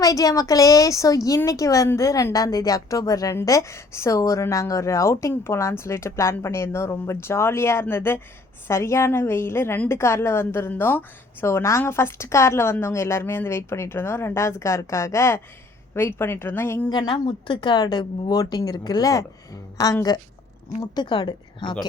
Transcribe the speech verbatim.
My dear மக்களே, so இன்றைக்கி வந்து ரெண்டாம் தேதி அக்டோபர் ரெண்டு. ஸோ ஒரு நாங்கள் ஒரு அவுட்டிங் போகலான்னு சொல்லிட்டு பிளான் பண்ணியிருந்தோம். ரொம்ப ஜாலியாக இருந்தது. சரியான வெயில். ரெண்டு காரில் வந்திருந்தோம். ஸோ நாங்கள் ஃபஸ்ட்டு காரில் வந்தவங்க எல்லாருமே வந்து வெயிட் பண்ணிகிட்டு இருந்தோம். ரெண்டாவது காருக்காக வெயிட் பண்ணிகிட்டு இருந்தோம். எங்கன்னா முத்துக்காடு போட்டிங் இருக்குல்ல, அங்கே முட்டுக்காடு. ஓகே,